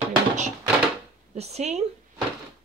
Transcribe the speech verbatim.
pretty much the same.